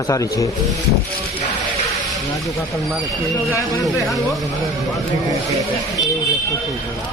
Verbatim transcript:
સારી છે. રાજુ કાકા મારે